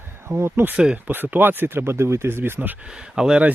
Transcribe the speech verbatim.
От, ну все по ситуації треба дивитись, звісно ж. Але